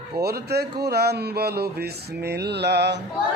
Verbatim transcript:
পড়তে কুরআন বলো বিসমিল্লাহ।